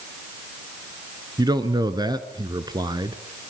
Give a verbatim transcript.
"You don't know that," he replied.